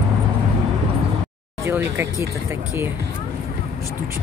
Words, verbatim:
Делали какие-то такие штучки.